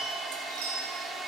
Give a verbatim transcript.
(no speech)